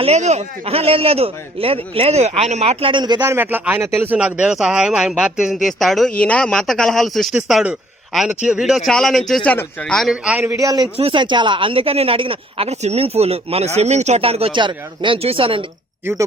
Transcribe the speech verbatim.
లేదు లేదు లేదు లేదు లేదు ఆయన మాట్లాడిన విధానం ఎట్లా, ఆయన తెలుసు నాకు దేవ సహాయం, ఆయన బాప్తిజం తీస్తాడు, ఈయన మత కలహాలు సృష్టిస్తాడు. ఆయన వీడియోస్ చాలా నేను చూశాను, ఆయన ఆయన వీడియోలు నేను చూశాను చాలా, అందుకని నేను అడిగిన. అక్కడ స్విమ్మింగ్ పూల్, మన స్విమ్మింగ్ చూడటానికి వచ్చారు, నేను చూశానండి యూట్యూబ్.